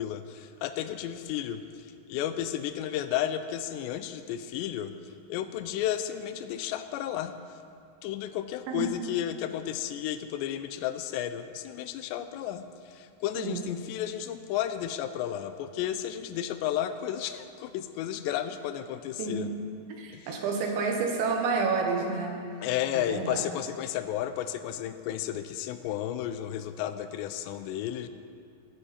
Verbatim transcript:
até que eu tive filho. E aí eu percebi que na verdade é porque assim, antes de ter filho, eu podia simplesmente deixar para lá tudo e qualquer coisa que, que acontecia e que poderia me tirar do sério. Eu simplesmente deixava para lá. Quando a gente tem filho, a gente não pode deixar para lá, porque se a gente deixa para lá, coisas, coisas graves podem acontecer. Sim. As consequências são maiores, né? É, e pode ser consequência agora, pode ser consequência daqui a cinco anos, no resultado da criação dele.